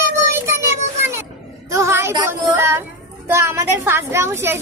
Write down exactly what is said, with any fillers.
তো হাই বন্ধুরা, তো আমাদের ফার্স্ট রাউন্ড শেষ